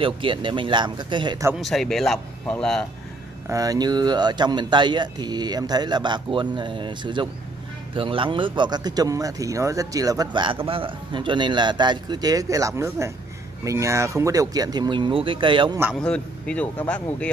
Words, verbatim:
điều kiện để mình làm các cái hệ thống xây bể lọc, hoặc là à, như ở trong miền Tây á, thì em thấy là bà con à, sử dụng thường lắng nước vào các cái chum á, thì nó rất chi là vất vả các bác ạ. Cho nên là ta cứ chế cái lọc nước này. Mình à, không có điều kiện thì mình mua cái cây ống mỏng hơn. Ví dụ các bác mua cái